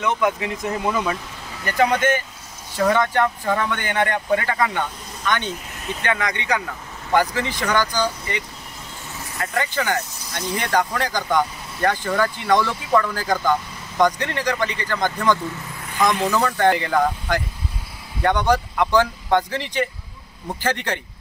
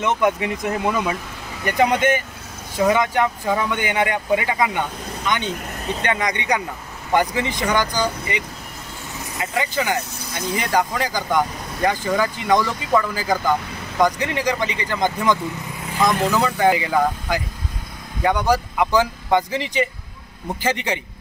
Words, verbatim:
लव पाचगणीचं हे मोनोमंट याच्यामध्ये शहराच्या शहरामध्ये येणाऱ्या पर्यटकांना आणि इथल्या नागरिकांना पाचगणी शहराचं एक अट्रॅक्शन आहे आणि हे दाखवण्याकरता या शहराची नावलौकिक वाढवण्याकरता पाचगणी नगरपालिकेच्या माध्यमातून हा मोनोमंट तयार केला आहे। याबाबत आपण पाचगणीचे मुख्याधिकारी